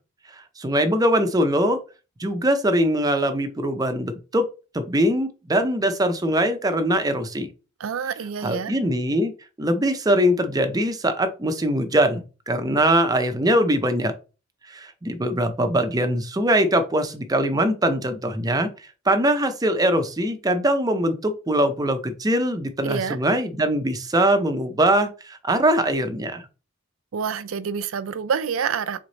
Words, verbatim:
Sungai Begawan Solo juga sering mengalami perubahan bentuk, tebing, dan dasar sungai karena erosi. Ah, iya Hal ya. ini lebih sering terjadi saat musim hujan karena airnya lebih banyak. Di beberapa bagian Sungai Kapuas di Kalimantan contohnya, tanah hasil erosi kadang membentuk pulau-pulau kecil di tengah Iya. sungai dan bisa mengubah arah airnya. Wah, jadi bisa berubah ya arah